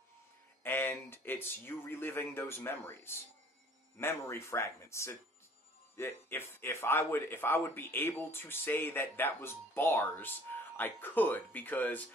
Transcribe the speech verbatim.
And it's you reliving those memories. Memory fragments. It, it, if if I would if I would be able to say that that was bars, I could, because